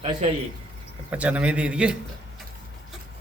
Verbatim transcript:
ਅੱਛਾ ਜੀ ਪਚਾਨਵੇਂ ਦੇ ਦਈਏ